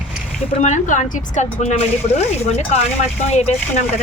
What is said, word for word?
ఇప్పుడు మనం corn chips కలుపుకుందామండి. ఇప్పుడు ఇదిగోండి కార్న్ మొత్తం వేపేసుకున్నాం కదా,